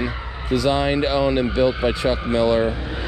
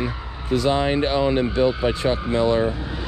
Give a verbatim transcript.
Designed, owned, and built by Chuck Miller.